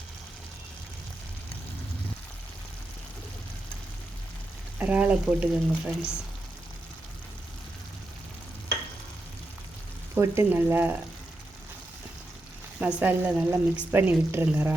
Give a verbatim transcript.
இறாலை போட்டுக்கோங்க ஃப்ரெண்ட்ஸ். போட்டு நல்லா மசாலா நல்லா மிக்ஸ் பண்ணி விட்டுருங்க.